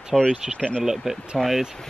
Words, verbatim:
Tori's just getting a little bit tired.